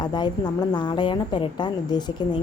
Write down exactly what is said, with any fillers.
അതായത് നമ്മൾ നാളെയാണ് പുരട്ടാൻ ഉദ്ദേശിക്കുന്നത്